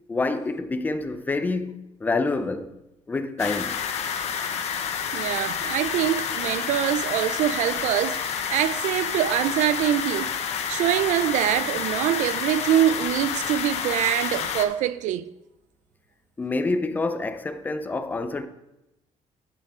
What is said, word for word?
why it becomes very valuable with time. Yeah, I think mentors also help us accept uncertainty, showing us that not everything needs to be planned perfectly. Maybe because acceptance of uncertainty